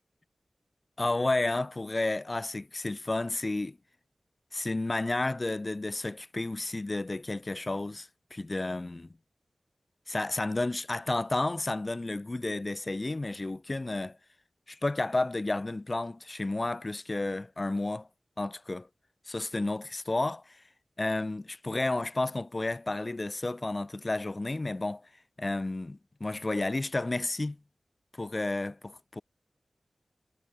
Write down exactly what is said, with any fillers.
Ah ouais, hein, pour euh, ah c'est c'est le fun, c'est c'est une manière de de, de s'occuper aussi de de quelque chose, puis de euh, ça ça me donne à t'entendre, ça me donne le goût de- d'essayer, mais j'ai aucune euh, je suis pas capable de garder une plante chez moi plus que un mois en tout cas. Ça c'est une autre histoire. Euh, je pourrais, on- je pense qu'on pourrait parler de ça pendant toute la journée, mais bon, euh, moi je dois y aller. Je te remercie pour, euh, pour, pour